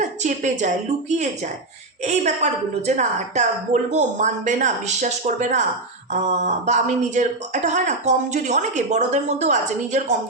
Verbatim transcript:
চেপে যায়, লুকিয়ে যায়। এই ব্যাপারগুলো যে না একটা বলবো মানবে না, বিশ্বাস করবে না, বা আমি নিজের একটা হয় না কমজোরি, অনেকে বড়দের মধ্যেও আছে নিজের কম